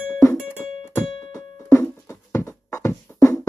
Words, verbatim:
(no speech)